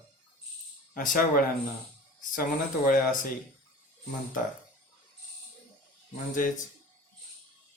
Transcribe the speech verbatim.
अशा वळ्यांना समनत वळ्या असे म्हणतात. म्हणजेच